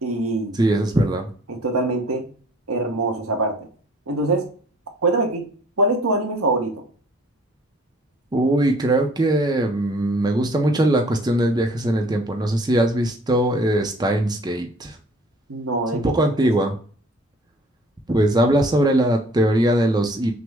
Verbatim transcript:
Y Sí, eso es verdad. es totalmente hermoso esa parte. Entonces, cuéntame aquí, ¿cuál es tu anime favorito? Uy, creo que mm, me gusta mucho la cuestión de viajes en el tiempo. No sé si has visto eh, Steins Gate. No, Es ¿de un qué poco trata ese? antigua. Pues habla sobre la teoría de los